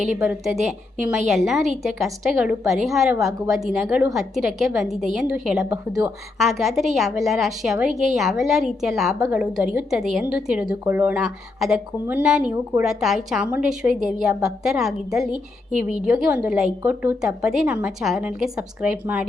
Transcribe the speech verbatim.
ಕೇಳಿ ಬರುತ್ತದೆ. ನಿಮ್ಮ ಎಲ್ಲ ರೀತಿಯ ಕಷ್ಟಗಳು ಪರಿಹಾರವಾಗುವ ದಿನಗಳು ಹತ್ತಿರಕ್ಕೆ ಬಂದಿದೆ ಎಂದು ಹೇಳಬಹುದು. ಹಾಗಾದರೆ ಯಾವೆಲ್ಲ ರಾಶಿಯವರಿಗೆ ಯಾವೆಲ್ಲ ರೀತಿಯ ಲಾಭಗಳು ದೊರೆಯುತ್ತದೆ ಎಂದು ತಿಳಿದುಕೊಳ್ಳೋಣ. ಅದಕ್ಕೂ ಮುನ್ನ ನೀವು ಕೂಡ ತಾಯಿ ಚಾಮುಂಡೇಶ್ವರಿ ದೇವಿಯ ಭಕ್ತರಾಗಿದ್ದಲ್ಲಿ ಈ ವಿಡಿಯೋಗೆ ಒಂದು ಲೈಕ್ ಕೊಟ್ಟು ತಪ್ಪದೇ ನಮ್ಮ ಚಾನಲ್ಗೆ ಸಬ್ಸ್ಕ್ರೈಬ್ ಮಾಡಿ.